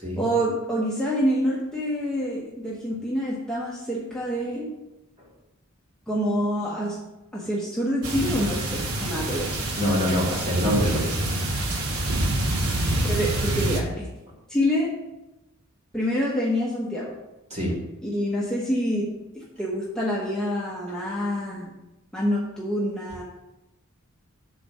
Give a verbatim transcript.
Sí. O, o quizás en el norte de Argentina está más cerca de, como as- hacia el sur de Chile, o no sé, o nada que ver. No, no, no, hacia el norte lo es. Porque, porque mira, es- Chile primero tenía Santiago. Sí. Y no sé si te gusta la vida más, más nocturna.